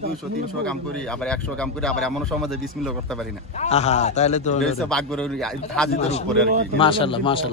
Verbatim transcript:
দুইশো তিনশো কাম করি, আবার একশো কাম করি, আবার এমন সময় বিসমিল্লাহ করতে পারি না। আহা, তাহলে তো ভাগ্যের হাজিদের উপরে আর কি। মাশাআল্লাহ মাশাআল্লাহ।